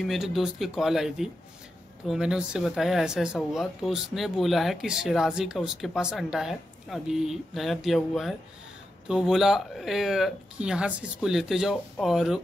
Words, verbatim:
मेरे दोस्त की कॉल आई थी तो मैंने उससे बताया ऐसा ऐसा हुआ, तो उसने बोला है कि शिराजी का उसके पास अंडा है, अभी नया दिया हुआ है, तो बोला कि यहाँ से इसको लेते जाओ और